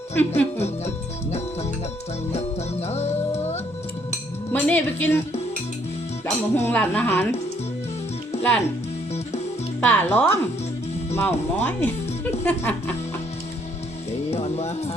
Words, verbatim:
งับทั้งงับทั้งงับทั้งเนื้อเมื่อนี้ไปกินตำบักหุ่งร้านอาหารร้านป่าล้อมเมาม้อย